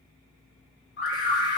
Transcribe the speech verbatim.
(no speech)